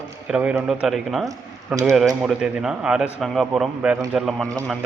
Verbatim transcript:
ఇరవై రెండో తారీఖున రెండు వేల ఇరవై మూడో తేదీన ఆర్ఎస్ రంగాపురం బేతంచెర్ల మండలం నంద్యాల